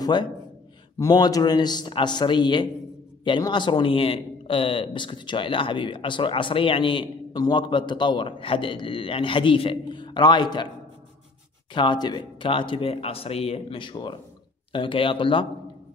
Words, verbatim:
مودرنست عصرية، يعني مو عصرونية أه بسكوت شاي، لا حبيبي، عصر عصرية يعني مواكبة التطور، حد يعني حديثة. رايتر كاتبة، كاتبة عصرية مشهورة. اوكي يا طلاب.